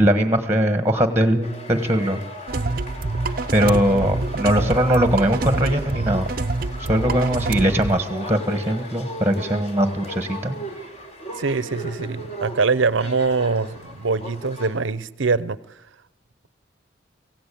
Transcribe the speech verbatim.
las mismas hojas del, del choclo. Pero no, nosotros no lo comemos con relleno ni nada. Solo lo comemos así y le echamos azúcar, por ejemplo, para que sea más dulcecita. Sí, sí, sí, sí. Acá le llamamos bollitos de maíz tierno.